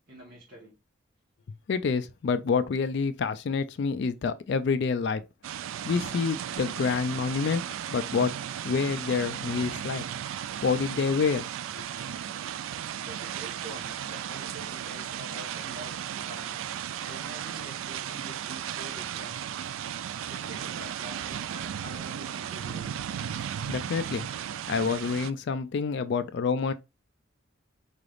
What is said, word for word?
in the mystery. It is, but what really fascinates me is the everyday life. We see the grand monuments, but what were their meals like? What did they wear? That's a great point. The culture details are often lost sometimes. I imagine the clothing would be so different. It takes me back to learning experience. Definitely. I was reading something about Roman